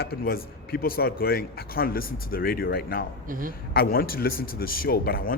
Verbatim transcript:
happened was people started going, I can't listen to the radio right now. Mm-hmm. I want to listen to the show, but I want